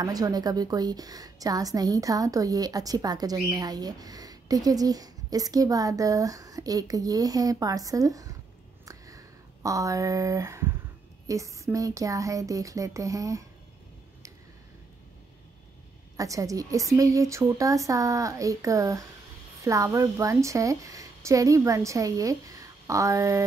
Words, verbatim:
Damage होने का भी कोई चांस नहीं था, तो ये अच्छी पैकेजिंग में आई है। ठीक है जी। इसके बाद एक ये है पार्सल, और इसमें क्या है देख लेते हैं। अच्छा जी, इसमें ये छोटा सा एक फ्लावर बंच है, चेरी बंच है ये, और